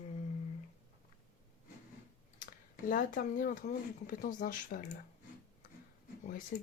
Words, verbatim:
Là, terminer l'entraînement d'une compétence d'un cheval. On va essayer